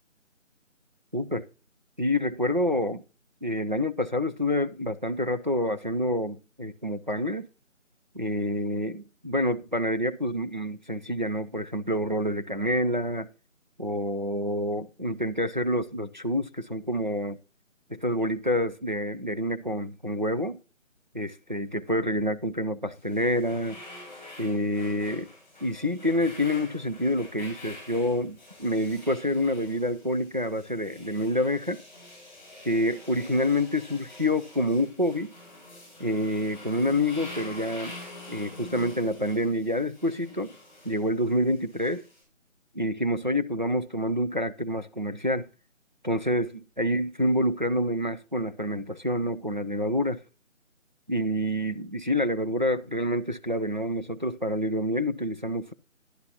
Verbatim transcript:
Súper. Sí, recuerdo, eh, el año pasado estuve bastante rato haciendo, eh, como panes. Eh, bueno, panadería pues mm, mm, sencilla, ¿no? Por ejemplo, roles de canela o intenté hacer los, los chus, que son como estas bolitas de, de harina con, con huevo, este, que puedes rellenar con crema pastelera. eh, y sí, tiene, tiene mucho sentido lo que dices. Yo me dedico a hacer una bebida alcohólica a base de, de miel de abeja, que originalmente surgió como un hobby, eh, con un amigo, pero ya, eh, justamente en la pandemia, ya despuesito, llegó el dos mil veintitrés y dijimos, oye, pues vamos tomando un carácter más comercial. Entonces ahí fui involucrándome más con la fermentación, ¿no? Con las levaduras. Y, y sí, la levadura realmente es clave, ¿no? Nosotros para la hidromiel utilizamos